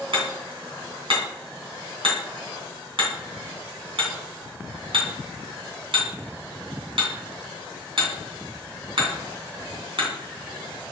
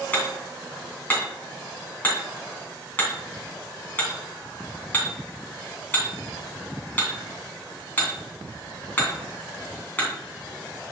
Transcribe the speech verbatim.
(no speech)